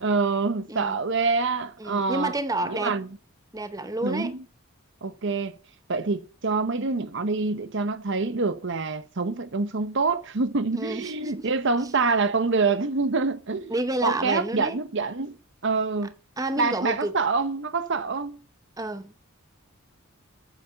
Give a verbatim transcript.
Ờ, Ừm, sợ ghê á. Ờ, ừm, nhưng mà trên đó nhưng đẹp, mà đẹp lắm luôn ấy. đúng. Ok, vậy thì cho mấy đứa nhỏ đi để cho nó thấy được là sống phải đông sống tốt Ừm, chứ sống sai là không được. đi về Ok, lạ vậy hấp luôn dẫn ấy. hấp dẫn. Ừ. À, mình có bà một bà có cái sợ không, nó có sợ không? ờ